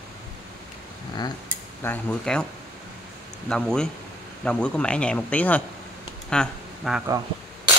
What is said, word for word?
Đó. Đây mũi kéo, đầu mũi đầu mũi có mẻ nhẹ một tí thôi ha ba con.